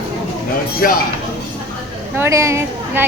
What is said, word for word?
ನೋಡಿ